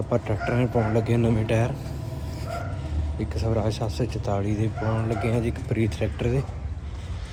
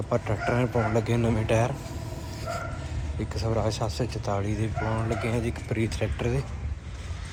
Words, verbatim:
ਆਪਾਂ ਟਰੈਕਟਰ ਨੇ ਪਾਉਣ ਲੱਗੇ ਨਵੇਂ ਟਾਇਰ, ਇੱਕ ਸਵਰਾਜ ਸੱਤ ਸੌ ਚੁਤਾਲੀ ਦੇ ਪਾਉਣ ਲੱਗੇ ਹਾਂ ਜੀ, ਇੱਕ ਪ੍ਰੀਤ ਟਰੈਕਟਰ ਦੇ।